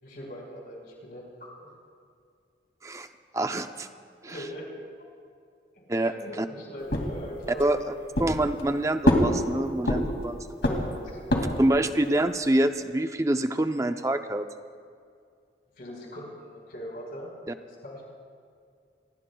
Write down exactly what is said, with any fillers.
Wie viel Beine hat eine Spinne? Acht. Ja. Aber guck mal, man, man lernt doch was, ne? Man lernt doch was. Zum Beispiel lernst du jetzt, wie viele Sekunden ein Tag hat. Wie viele Sekunden? Okay, warte. Ja. Das kann ich nicht.